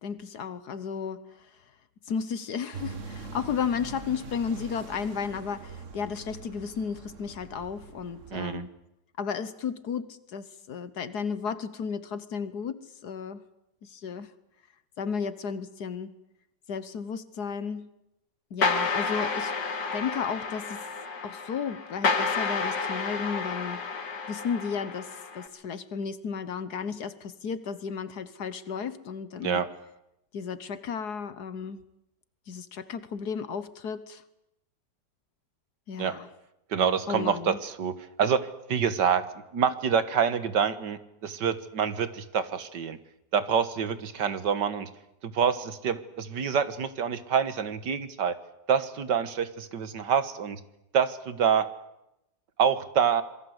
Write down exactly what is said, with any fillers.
Denke ich auch. Also, jetzt musste ich auch über meinen Schatten springen und sie dort einweihen, aber ja, das schlechte Gewissen frisst mich halt auf und, äh Mhm. aber es tut gut, dass, äh dei deine Worte tun mir trotzdem gut. Äh, ich, äh, sammle jetzt so ein bisschen Selbstbewusstsein. Ja, also, ich denke auch, dass es auch so halt besser wäre, das zu melden, dann wissen die ja, dass das vielleicht beim nächsten Mal dann gar nicht erst passiert, dass jemand halt falsch läuft und dann Ja. dieser Tracker ähm, dieses Tracker-Problem auftritt. Ja, Ja, genau, das oh kommt noch Mann. dazu. Also, wie gesagt, mach dir da keine Gedanken. Es wird man wird dich da verstehen. Da brauchst du dir wirklich keine Sorgen machen und du brauchst es dir also, wie gesagt, es muss dir auch nicht peinlich sein. Im Gegenteil, dass du da ein schlechtes Gewissen hast und dass du da auch da